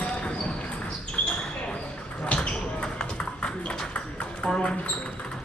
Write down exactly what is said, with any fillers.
Four one.